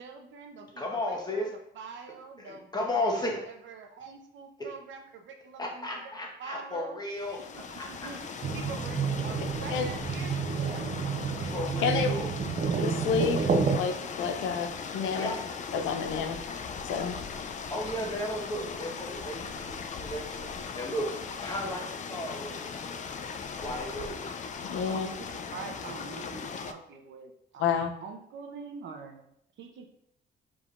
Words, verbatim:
children, the Come on, sis. The file, the Come on, sis. Whatever homeschool program, curriculum, for real. And, and they the sleeve like like a banana, as on banana. So. Oh yeah, that was good. And look, I like the song. Yeah. Wow. Homeschooling or teaching